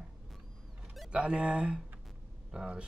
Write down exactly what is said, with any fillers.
Dale. No,